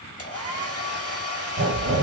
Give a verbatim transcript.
(no speech)